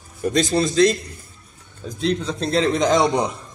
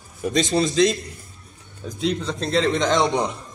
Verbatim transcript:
So this one's deep, as deep as I can get it with an elbow.